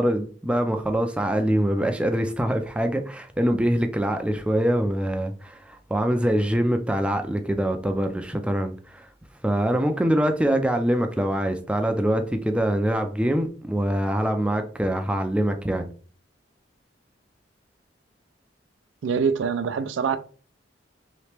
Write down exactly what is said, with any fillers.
بقى ما خلاص عقلي ما بقاش قادر يستوعب حاجة، لأنه بيهلك العقل شوية و... وعامل زي الجيم بتاع العقل كده يعتبر الشطرنج. فأنا ممكن دلوقتي أجي أعلمك لو عايز، تعالى دلوقتي كده نلعب جيم وهلعب معاك هعلمك يعني. يا ريت، انا بحب صراحه